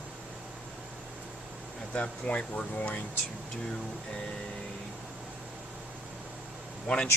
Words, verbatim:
At that point, we're going to do a one inch